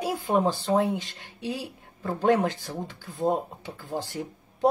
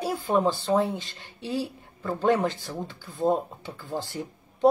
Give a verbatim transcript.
inflamações e problemas de saúde que, vo, que você